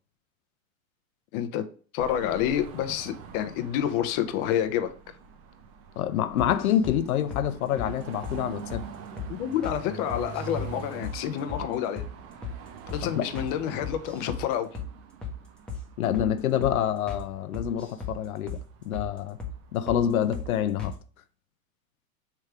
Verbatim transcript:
انت اتفرج عليه بس، يعني اديله فرصته هيعجبك. طيب مع- معاك لينك ليه طيب، حاجه اتفرج عليها تبعتولي على الواتساب؟ موجود على فكره على اغلب المواقع، يعني تسعين بالمية من المواقع موجود عليه، بس طب مش من ضمن الحاجات اللي بتبقى مشفره قوي. لا ده انا كده بقى لازم اروح اتفرج عليه بقى، ده ده خلاص بقى ده بتاعي النهارده.